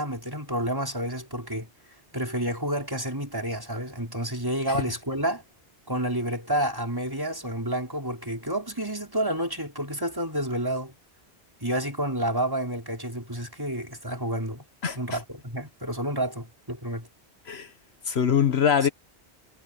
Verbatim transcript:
a meter en problemas a veces porque prefería jugar que hacer mi tarea, ¿sabes? Entonces ya llegaba a la escuela con la libreta a medias o en blanco porque, ¿qué? Oh, pues ¿qué hiciste toda la noche? ¿Por qué estás tan desvelado? Y yo así con la baba en el cachete, pues es que estaba jugando un rato, ajá, pero solo un rato, lo prometo. Solo un rato.